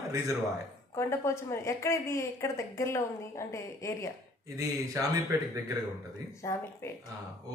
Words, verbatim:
Reservoir. Kondapochamma ఎక్కడ ఇది? ఎక్కడ దగ్గరలో ఉంది అంటే ఏరియా? ఇది షామీర్పేటకి దగ్గరగా ఉంటది. షామీర్పేట